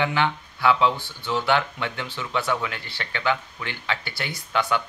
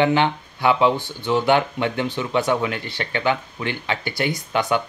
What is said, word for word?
त्यांना हा पाऊस जोरदार मध्यम स्वरूपाचा होण्याची शक्यता पुढील अठ्ठेचाळीस तासात